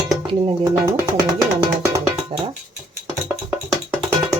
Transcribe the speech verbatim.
ಕ್ಲೀನಾಗಿ ಎಲ್ಲನೂ ಚೆನ್ನಾಗಿ ಒಣ ಹಾಕೋಬೇಕು ಈ ಥರ.